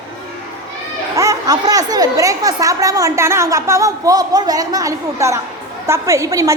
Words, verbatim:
அப்புறம் பிரேக்ஃபாஸ்ட் சாப்பிடாம வந்துட்டானா அவங்க அப்பாவும் போ போன்னு வேகமாக அனுப்பி விட்டாராம். தப்பு. இப்போ நீ